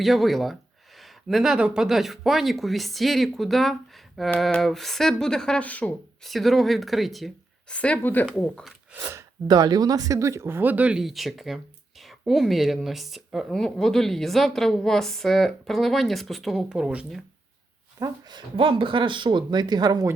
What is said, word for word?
уявила. Не треба впадати в паніку, в істерику, да? Е, все буде хорошо, всі дороги відкриті, все буде ок. Далі у нас йдуть водолійчики. Уміряність. Ну, водолії. Завтра у вас переливання з пустого в порожнє. Да? Вам би хорошо знайти гармонію